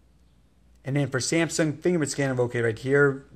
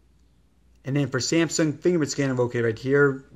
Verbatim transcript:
And then for Samsung fingerprint scan invoke right here,